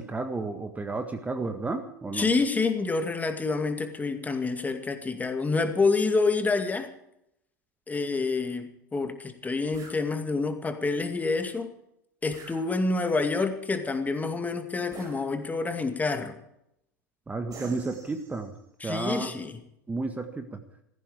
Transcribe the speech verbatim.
Chicago o pegado a Chicago, ¿verdad? ¿O no? Sí, sí, yo relativamente estoy también cerca de Chicago. No he podido ir allá eh, porque estoy en temas de unos papeles y eso. Estuve en Nueva York, que también más o menos queda como a ocho horas en carro. Ah, eso queda muy cerquita. Sí, Queda sí. muy cerquita.